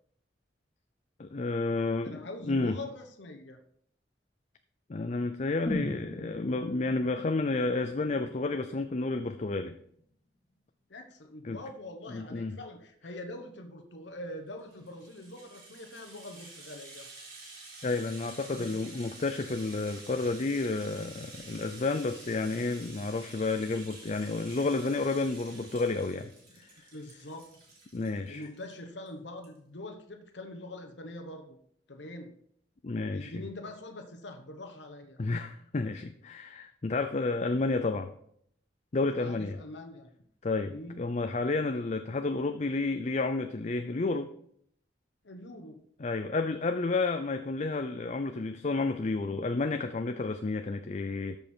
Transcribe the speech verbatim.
آه، أنا عاوز امم لغة رسمية. انا متهيألي ب- يعني بخمن يا اسبانيا يا برتغالي، بس ممكن نقول البرتغالي. اكسلنت، ك- برافو والله عليك مم. فعلا. هي دولة البرتغال، دولة البرازيل اللغة الرسمية فيها اللغة البرتغالية. اي، لان اعتقد اللي مكتشف ال- القاره دي آه، الاسبان، بس يعني ايه، ما اعرفش بقى اللي جاب البرت... يعني اللغه الاسبانيه قريبه من البرتغالي قوي يعني. بالظبط. ماشي. ومنتشر فعلا بعض الدول كتير بتتكلم اللغة الأسبانية برضو. تمام. اديني ماشي. انت بقى سؤال بس سهل بالراحة عليا. ماشي. انت عارف آه، المانيا طبعا، دوله عارف المانيا. ألمانيا. طيب مم. هم حاليا الاتحاد الاوروبي ليه ليه عمله الايه، اليورو. اليورو. ايوه، قبل قبل بقى ما يكون لها عمله، اللي تستخدم عمله اليورو، المانيا كانت عملتها الرسميه كانت ايه؟